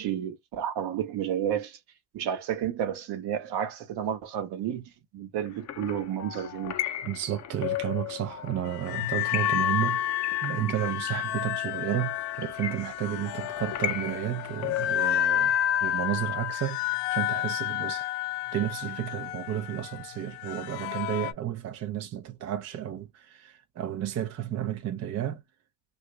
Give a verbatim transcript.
في حواليك مرايات مش عكسك انت بس، اللي هي عكسك كده مظهر جميل، ده البيت كله منظر جميل. بالظبط كلامك صح. انا انت قلت نقطة مهمة. انت لو مساحة بيتك صغيرة فانت محتاج ان انت تكتر مرايات و... و... ومناظر عكسك عشان تحس بالوسع. دي نفس الفكرة اللي موجودة في الأسانسير، هو بقى مكان ضيق قوي فعشان الناس ما تتعبش، أو أو الناس اللي هي بتخاف من الأماكن الضيقة